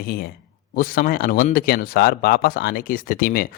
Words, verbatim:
नहीं है। उस समय अनुबंध के अनुसार वापस आने की स्थिति में